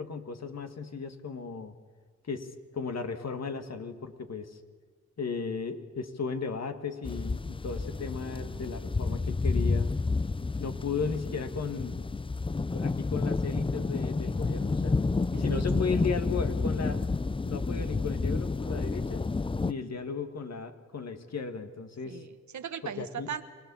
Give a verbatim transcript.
con cosas más sencillas como, que es, como la reforma de la salud, porque pues eh, estuvo en debates y, y todo ese tema de la reforma que quería, no pudo ni siquiera con, aquí con las élites de, del gobierno. O sea, y si no se puede el diálogo con la, no puede ni con el diálogo con la derecha, ni el diálogo con la, con la izquierda. Entonces, sí. Siento que el país está tan